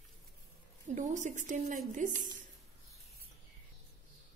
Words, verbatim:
Do sixteen like this.